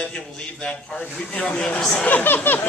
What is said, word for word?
He'll leave that part. We'd be on the other side.